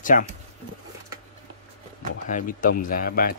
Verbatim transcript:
trăm. Bộ hai bê tông giá ba